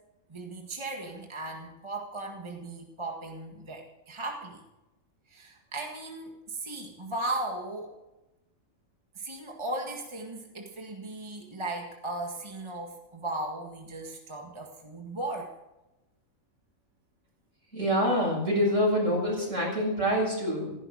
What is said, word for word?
will be cheering and popcorn will be popping very happily. I mean, see, wow, seeing all these things, it will be like a scene of wow, we just stopped a food war. Yeah, we deserve a Nobel snacking prize too.